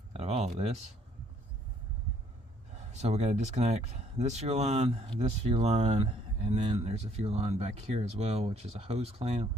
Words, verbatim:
out of all of this. So we're going to disconnect this fuel line, this fuel line, and then there's a fuel line back here as well, which is a hose clamp.